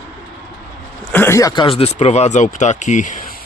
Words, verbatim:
Jak każdy sprowadzał ptaki